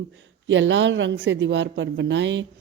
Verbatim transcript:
या लाल रंग से दीवार पर बनाएं